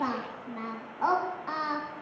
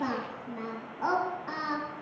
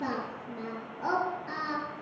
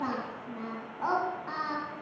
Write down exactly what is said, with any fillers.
Banana up, up.